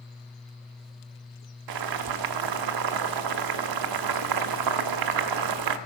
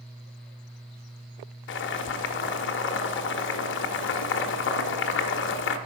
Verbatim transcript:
(no speech)